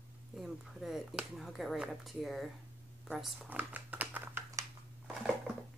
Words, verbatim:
You can put it, you can hook it right up to your breast pump.